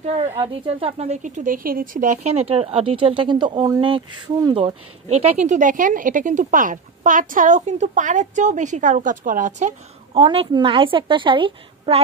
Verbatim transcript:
এটার ডিটেলটা আপনাদেরকে একটু দেখিয়ে দিচ্ছি। দেখেন এটার ডিটেলটা কিন্তু অনেক সুন্দর। এটা কিন্তু দেখেন এটা কিন্তু পাড় পাড় ছাড়াও কিন্তু পাড়ের চেয়েও বেশি কারুকাজ করা আছে। অনেক নাইস একটা শাড়ি।